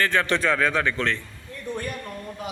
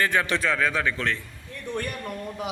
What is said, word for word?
ਇਹ ਜਦ ਤੋਂ ਚੱਲ ਰਿਹਾ ਤੁਹਾਡੇ ਕੋਲੇ? ਇਹ ਦੋ ਹਜ਼ਾਰ ਨੌ ਦਾ